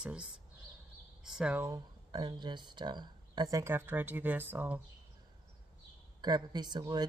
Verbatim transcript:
So I'm just, uh, I think after I do this, I'll grab a piece of wood